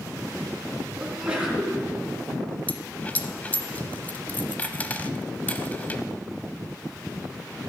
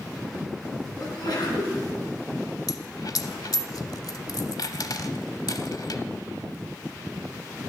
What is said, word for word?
(no speech)